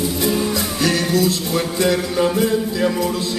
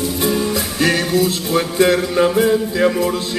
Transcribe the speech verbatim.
y busco eternamente amor.